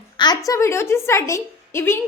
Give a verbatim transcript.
आजच्या व्हिडिओची starting evening